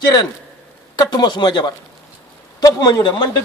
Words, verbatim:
ci ren kattuma suma jabar topp ma ñu dem man